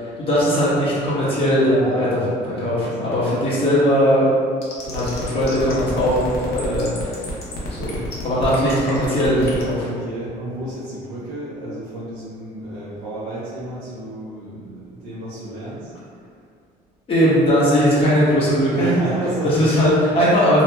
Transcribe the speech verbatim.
Du darfst es halt nicht kommerziell äh, weiterverkaufen. Aber für dich selber, dann hast du eine Freude, kann man es auch äh, so. Aber darf nicht kommerziell verkaufen. Und wo ist jetzt die Brücke, also von diesem äh, Brauereithema zu dem, was du lernst? Eben, da sehe ich jetzt keine große Brücke. Das ist halt einfach.